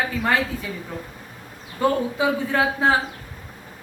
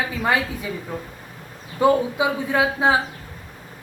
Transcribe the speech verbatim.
માહિતી છે મિત્રો. તો ઉત્તર ગુજરાતના